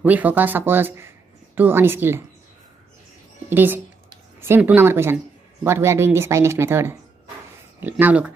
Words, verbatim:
we focus suppose to unskilled. It is same two number question, but we are doing this by next method. Now look,